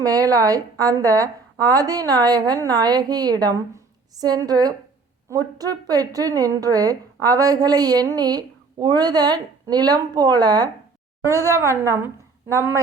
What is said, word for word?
மேலாய் அந்த ஆதிநாயகன் நாயகியிடம் சென்று முற்று பெற்று நின்று அவைகளை எண்ணி உழுத நிலம் போல உழுத வண்ணம் நம்மை